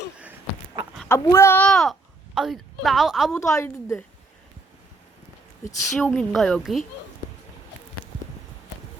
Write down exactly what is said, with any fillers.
아 뭐야? 아 나 아무도 아닌데. 지옥인가 여기?